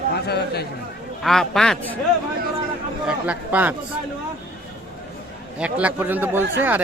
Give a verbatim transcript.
পাঁচ হাজার চাইছেন? পাঁচ, এক লাখ পাঁচ, এক লাখ পর্যন্ত বলছে। আর